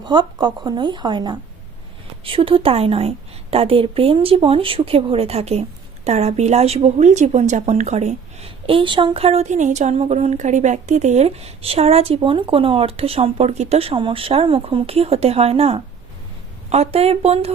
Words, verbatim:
অনুভব কখনোই হয় না। শুধু তাই নয়, তাদের প্রেম জীবন সুখে ভরে থাকে। তারা বিলাসবহুল জীবনযাপন করে। এই সংখ্যার অধীনে জন্মগ্রহণকারী ব্যক্তিদের সারা জীবন কোনো অর্থ সম্পর্কিত সমস্যার মুখোমুখি হতে হয় না। অতএব বন্ধু